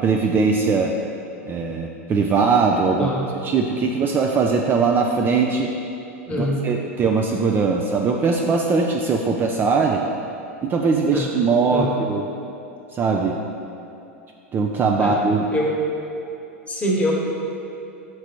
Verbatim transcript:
previdência é, privada ou alguma coisa do tipo, o que, que você vai fazer para lá na frente você ter uma segurança, sabe? Eu penso bastante, se eu for para essa área, e talvez investir em imóvel, sabe? Ter um trabalho. Eu, sim, eu